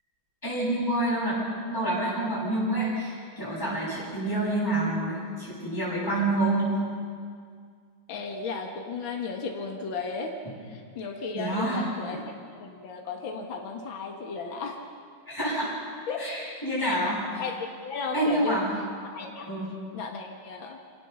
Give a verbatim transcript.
Ê Nhung ơi, lâu lắm, lâu lắm rồi không gặp Nhung ấy. Kiểu dạo này chuyện tình yêu như nào rồi? Chuyện tình yêu với Quang không? Ê, là cũng ờ, nhiều chuyện buồn cười ấy. Nhiều khi Thế ờ, đến à? đám cưới mình ờ, có thêm một thằng con trai chị là lạ. Như nào? Em tính biết không, Ê kiểu nhưng như mà... dạo này nhá, Ừ. dạo này ờ,